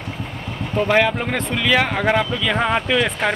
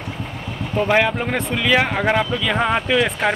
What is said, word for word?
तो भाई आप लोगों ने सुन लिया, अगर आप लोग यहाँ आते हो स्कॉर्पियो